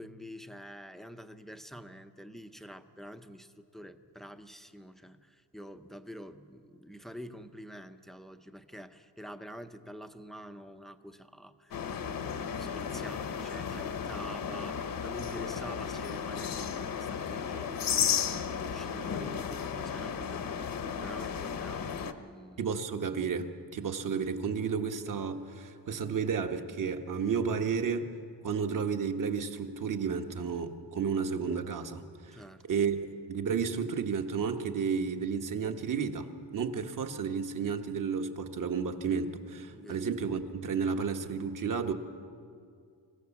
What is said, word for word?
invece è andata diversamente, lì c'era veramente un istruttore bravissimo, cioè io davvero mh, gli farei i complimenti ad oggi perché era veramente dal lato umano una cosa spaziale, cioè ti aiutava, non mi interessava se magari Ti posso capire, ti posso capire, condivido questa, questa tua idea perché a mio parere quando trovi dei brevi istruttori diventano come una seconda casa certo, e i brevi istruttori diventano anche dei- degli insegnanti di vita, non per forza degli insegnanti dello sport da combattimento. Ad vero, esempio, quando entrai nella palestra di pugilato